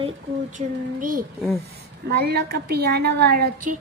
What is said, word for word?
కూర్చుంది. మళ్ళీ ఒక పియానో వాడు వచ్చి